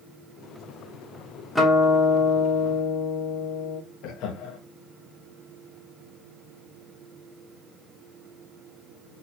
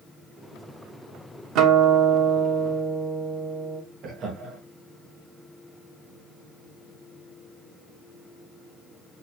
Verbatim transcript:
(no speech)